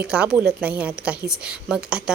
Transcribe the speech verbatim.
का बोलत नाही आत काहीच. मग आता